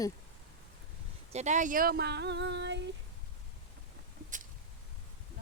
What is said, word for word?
จะได้เยอะไหม